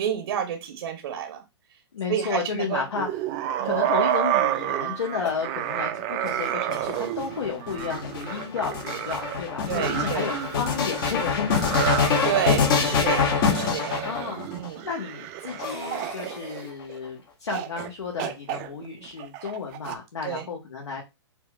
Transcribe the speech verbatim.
音调就体现出来了。没错，就是哪怕可能同一个语言，真的可能来自不同的一个城市，它都会有不一样的一个音调、语调，对吧？对，而且还有方言这个东西。对，是这样，是这样。啊，嗯，那你自己就是像你刚才说的，你的母语是中文嘛？那然后可能来